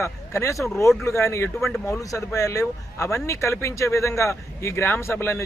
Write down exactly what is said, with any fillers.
కనీసం రోడ్లు కానీ ఎటువంటి మౌలిక సదుపాయాలు లేవు. అవన్నీ కల్పించే విధంగా ఈ గ్రామ సభలన్నీ